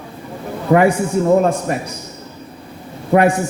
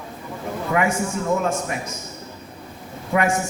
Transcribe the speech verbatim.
Crisis in all aspects. Crisis